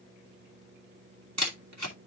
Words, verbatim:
(no speech)